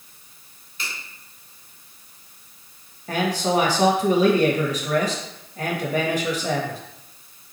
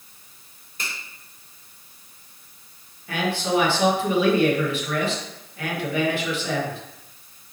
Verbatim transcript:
And so I sought to alleviate her distress and to banish her sadness.